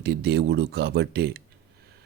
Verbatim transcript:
దేవుడు కాబట్టే